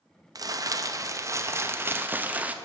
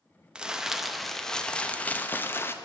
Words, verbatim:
(no speech)